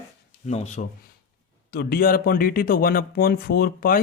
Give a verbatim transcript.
नौ सौ। तो D R upon D T तो वन अपॉन फोर पाई